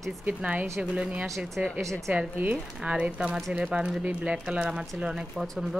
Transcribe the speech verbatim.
Biscuit নাই, সেগুলো নিয়ে এসেছে এসেছে আর কি। আর এই তো আমার ছেলের পাঞ্জাবি ব্ল্যাক কালার আমার ছেলের অনেক পছন্দ,